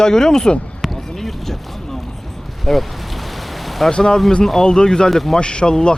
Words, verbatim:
Ya görüyor musun? Ağzını yırtacak lan namussuz. Evet. Ersan abimizin aldığı güzellik maşallah